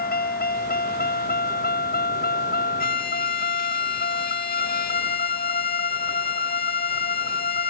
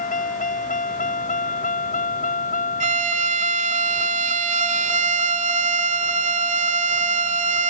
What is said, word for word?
(no speech)